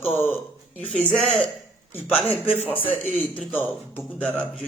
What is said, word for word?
euh, il faisait, il parlait un peu français et truc, euh, beaucoup d'arabe.